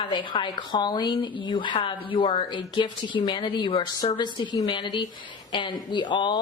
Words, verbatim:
have a high calling. You have, you are a gift to humanity. You are service to humanity. And we all